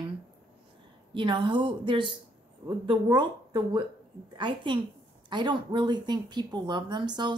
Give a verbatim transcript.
You know, who there's the world, the I think, I don't really think people love themselves